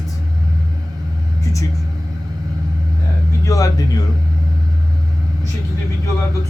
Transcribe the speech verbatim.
küçük yani videolar deniyorum. Bu şekilde videolarda